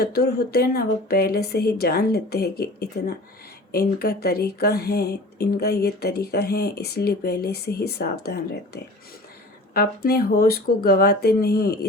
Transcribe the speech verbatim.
चतुर होते हैं ना, वो पहले से ही जान लेते हैं कि इतना इनका तरीका है, इनका ये तरीका है, इसलिए पहले से ही सावधान रहते हैं। अपने होश को गवाते नहीं,